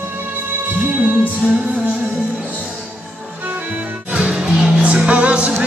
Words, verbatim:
Can't touch. Supposed to be